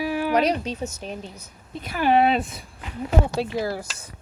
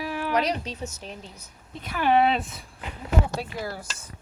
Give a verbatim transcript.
Why do you have beef with standees? Because little figures.